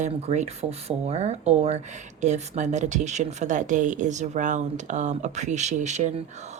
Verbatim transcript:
I'm grateful for, or if my meditation for that day is around um, appreciation